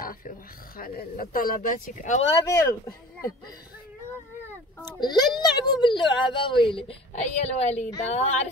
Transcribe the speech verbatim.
عافية وخلل طلباتك أوامر. لا نلعبوا باللعبة ويلي. هيا الوالدة